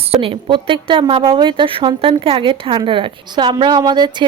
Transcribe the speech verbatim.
প্রত্যেকটা মা বাবাই তার সন্তানকে আগে ঠান্ডা রাখে। সো আমরাও আমাদের